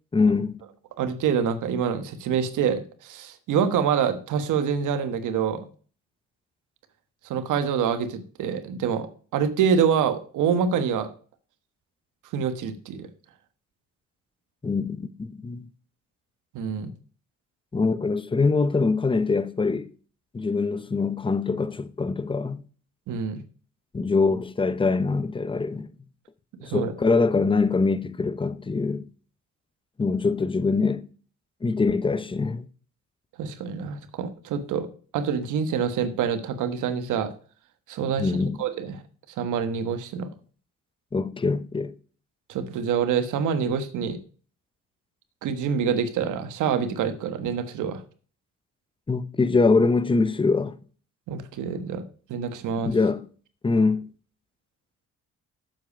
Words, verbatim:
うん。ある程度なんか今の説明して、違和感まだ多少全然あるんだけど、その解像度を上げてって、でも、ある程度は大まかには腑に落ちるっていう。うん。うん。まあ、だからそれも多分兼ねてやっぱり自分のその感とか直感とかうん。情を鍛えたいなみたいなのあるよね。そっそうだ。からだから何か見えてくるかっていうのをちょっと自分で見てみたいしね。確かにな。こちょっと、後で人生の先輩の高木さんにさ、相談しに行うん。こうで。さんまるに号室の。オッケーオッケー。ちょっとじゃあ俺、さんまるに号室に行く準備ができたら、シャワー浴びてから行くから連絡するわ。オッケー、じゃあ俺も準備するわ。オッケー、じゃあ連絡します。じゃあ、うん。